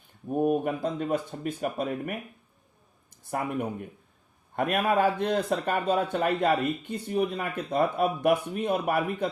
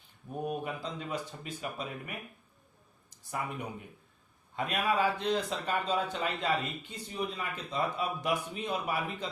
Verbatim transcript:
वो गणतंत्र दिवस छब्बीस का परेड में शामिल होंगे। हरियाणा राज्य सरकार द्वारा चलाई जा रही किस योजना के तहत अब दसवीं और बारहवीं